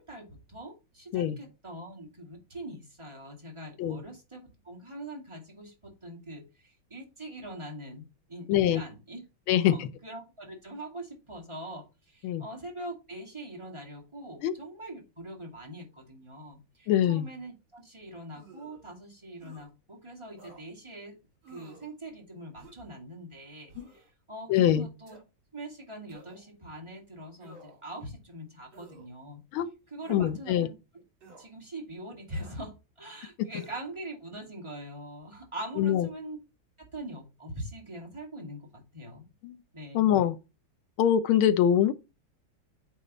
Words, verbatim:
달부터 네. 시작했던 그 루틴이 있어요. 제가 네. 어렸을 때부터 뭔가 항상 가지고 싶었던 그 일찍 일어나는 인 네. 인간 이 네. 어 그런 거를 좀 하고 싶어서 네. 어 새벽 네 시에 일어나려고 정말 노력을 많이 했거든요. 네. 처음에는 여섯 시에 일어나고 다섯 시에 일어나고 그래서 이제 네 시에 그 생체 리듬을 맞춰 놨는데 어 네. 그래서 또 수면 시간은 여덟 시 반에 들어서 이제 아홉 시쯤은 자거든요. 그거를 어머 맞춰 네. 놨는데 지금 십이 월이 돼서 그게 깡그리 무너진 거예요. 아무런 어머. 수면 패턴이 없 없이 그냥 살고 있는 것 같아요. 네. 어머. 어 근데 너무